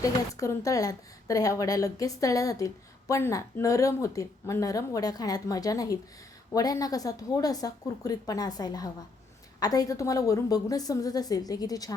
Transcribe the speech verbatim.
Gas करून तळल्यात तर ह्या वड्या लगेच तळल्या जातील पण ना नरम होतील. मग नरम वड्या खाण्यात मजा नाहीत. वड्यांना कसा थोडासा कुरकुरीतपणा असायला हवा. आता इथं तुम्हाला वरून बघूनच समजत असेल ते किती छान